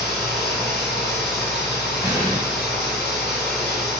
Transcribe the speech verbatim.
(no speech)